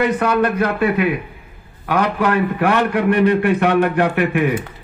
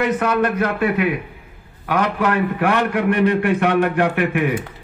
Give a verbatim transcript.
कई साल लग जाते थे, आपका इंतकाल करने में कई साल लग जाते थे।